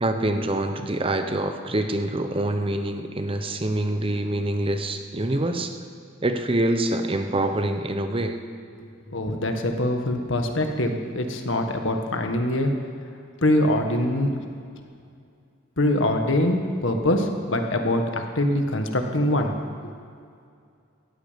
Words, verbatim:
I've been drawn to the idea of creating your own meaning in a seemingly meaningless universe. It feels uh, empowering in a way. Oh, that's a powerful perspective. It's not about finding a preordained, preordained purpose, but about actively constructing one.